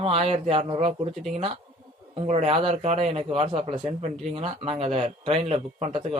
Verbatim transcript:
ஆயிரத்தி அறநூறுவா கொடுத்துட்டிங்கன்னா உங்களுடைய ஆதார் கார்டை எனக்கு வாட்ஸ்அப்பில் சென்ட் பண்ணிட்டீங்கன்னா நாங்கள் அதை ட்ரெயினில் புக் பண்ணுறதுக்கு